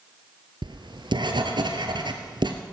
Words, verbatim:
(no speech)